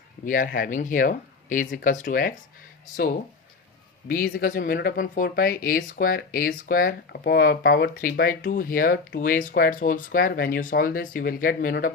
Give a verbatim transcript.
we are having here a is equals to x. So b is equals to mu naught upon four pi a square a square upon power three by two, here two a squared whole square. When you solve this, you will get mu naught upon